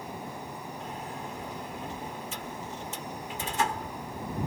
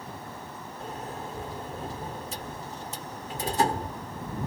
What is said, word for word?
(no speech)